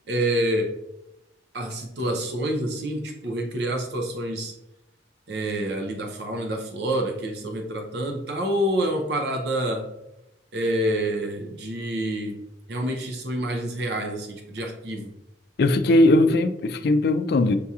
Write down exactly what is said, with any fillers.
é, as situações, assim, tipo, recriar situações é, ali da fauna e da flora que eles estão retratando e tal, ou é uma parada é, de... Realmente são imagens reais, assim, tipo, de arquivo? Eu fiquei, eu fiquei, eu fiquei me perguntando.